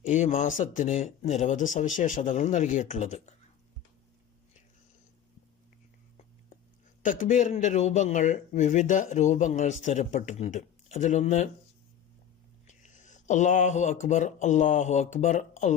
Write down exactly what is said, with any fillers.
ഈ മാസത്തിന് നിരവധി സവിശേഷതകൾ നൽകിയിട്ടുള്ളത്. തക്ബീറിൻ്റെ രൂപങ്ങൾ വിവിധ രൂപങ്ങൾ സ്ഥിരപ്പെട്ടിട്ടുണ്ട്. അതിലൊന്ന് അല്ലാഹു അക്ബർ, അല്ലാഹു അക്ബർ,